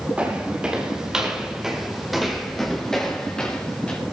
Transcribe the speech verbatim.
(no speech)